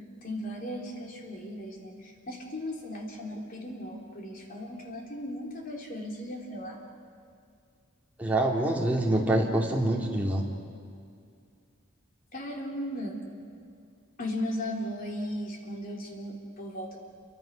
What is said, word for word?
Tem várias cachoeiras, né? Acho que tem uma cidade chamada Pirinópolis. Falam que lá tem muita cachoeira. Você já foi lá? Já algumas vezes, meu pai gosta muito de ir lá. Caramba! Os meus avós, quando eu tinha por volta